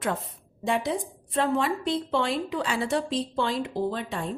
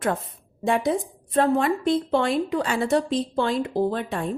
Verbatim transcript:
trough. That is, from one peak point to another peak point over time,